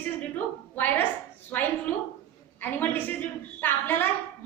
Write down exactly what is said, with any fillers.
Disease due to virus, swine flu, animal disease due. तर आपल्याला